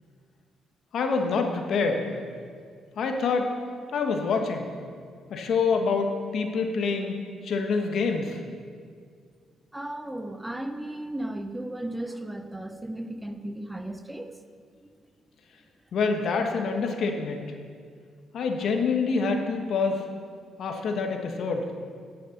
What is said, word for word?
I was not prepared. I thought I was watching a show about people playing children's games. Oh, I mean, uh, you were just with uh, significantly higher stakes? Well, that's an understatement. I genuinely had to pause after that episode.